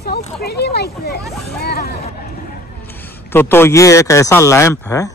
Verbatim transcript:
So pretty like this. Yeah. तो तो ये एक ऐसा लैंप है